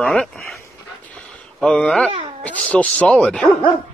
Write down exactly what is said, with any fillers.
on it. Other than that, yeah. It's still solid.